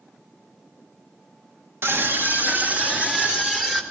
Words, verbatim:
(no speech)